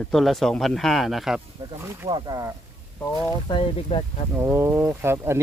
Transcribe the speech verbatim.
ต้นละ สองพันห้าร้อย นะครับแล้วก็มีพวกอ่าโตใส่บิ๊กแบ็กครับโอ้ครับอันนี้